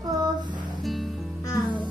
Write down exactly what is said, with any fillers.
Puff out.